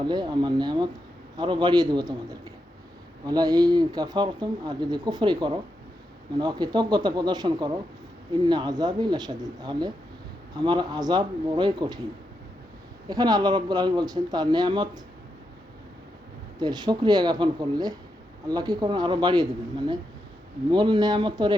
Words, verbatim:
তাহলে আমার নিয়ামত আরও বাড়িয়ে দেবো তোমাদেরকে। ওয়ালা ইন কাফারতুম, আর যদি কুফরি করো মানে অকৃতজ্ঞতা প্রদর্শন করো, ইন্না আযাবি লাশাদীদ, তাহলে আমার আযাব বড়ই কঠিন। এখানে আল্লাহ রাব্বুল আলামিন বলছেন তার নিয়ামত এর শুকরিয়া জ্ঞাপন করলে আল্লাহ কী করবেন, আরও বাড়িয়ে দেবেন। মানে মূল নিয়ামত তো